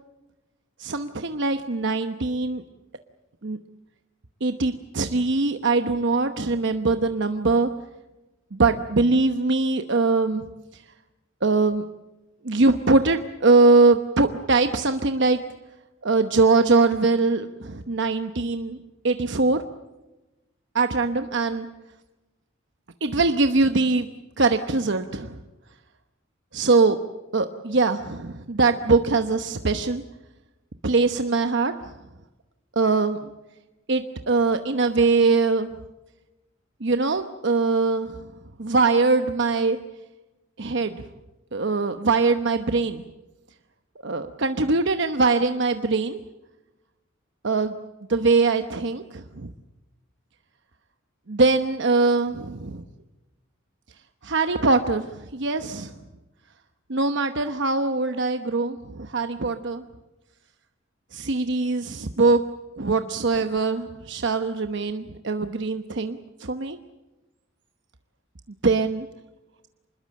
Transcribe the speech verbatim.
something like nineteen eighty-three. I do not remember the number, but believe me, um, um, you put it, uh, put, type something like uh, George Orwell nineteen eighty-four at random, and it will give you the correct result. So uh, yeah, that book has a special place in my heart. Uh, it uh, in a way, uh, you know, uh, wired my head, uh, wired my brain, uh, contributed in wiring my brain, uh, the way I think. Then uh, Harry Potter, yes, no matter how old I grow, Harry Potter series, book, whatsoever shall remain evergreen thing for me. Then